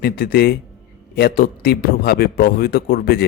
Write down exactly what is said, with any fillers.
নীতিতে এত তীব্রভাবে প্রভাবিত করবে যে